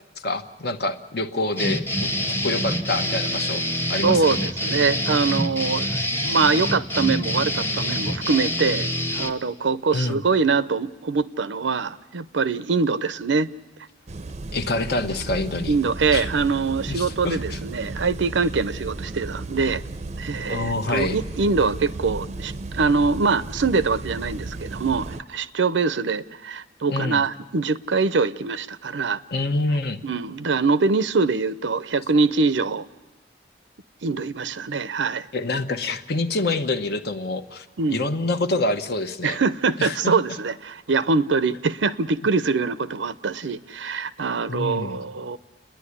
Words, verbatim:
ですか？なんか旅行でここ良かったみたいな場所あります？そうですね。あのまあ良かった面も悪かった面も含めて、あのここすごいなと思ったのはやっぱりインドですね。行かれたんですか、インドに？インド、ええ、あの仕事でですね、アイティー 関係の仕事してたんで、えーはい、インドは結構あの、まあ、住んでたわけじゃないんですけども、出張ベースでどうかな、うん、じゅっかい以上行きましたから、うんうん、だから延べ日数でいうとひゃくにち以上インドいましたね。はい。え、なんかひゃくにちもインドにいるともう、うん、いろんなことがありそうですね。そうですね。いや本当にびっくりするようなこともあったし、あの、